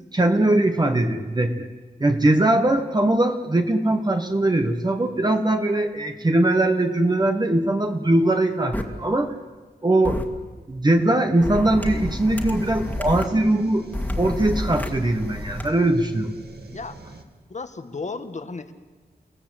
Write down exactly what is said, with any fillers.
kendini öyle ifade ediyor rapte. Ya Ceza'da tam olarak rap'in tam karşılığını veriyor. Sabo biraz daha böyle e, kelimelerle, cümlelerle insanların duygulara hitap ediyor. Ama o Ceza insanların bir içindeki o biraz asi ruhu ortaya çıkartıyor diyelim ben yani. Ben öyle düşünüyorum. Ya burası doğrudur. Hani